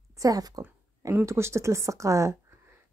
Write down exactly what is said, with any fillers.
تساعفكم، يعني ما تقولش تتلصق